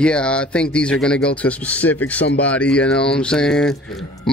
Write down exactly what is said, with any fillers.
Yeah, I think these are going to go to a specific somebody, you know what I'm saying?